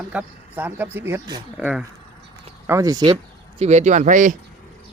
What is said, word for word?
กับสามกับสิบเอ็ดเนี่ยเออเอามาสิสิบสิบเอ็ดที่บ้านไฟ